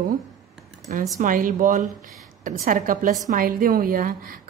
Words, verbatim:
Smile ball सारखं आपलं smile देऊया.